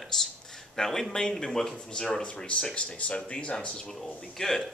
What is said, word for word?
Now we've mainly been working from zero to three sixty, so these answers would all be good.